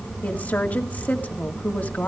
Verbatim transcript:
The insurgent sentinel who was guarding